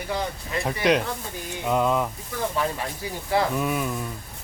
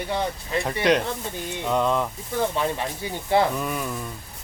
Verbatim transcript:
제가 잘 때 사람들이 아. 이쁘다고 많이 만지니까 음.